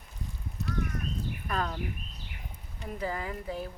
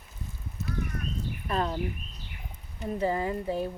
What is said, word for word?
Um, and then they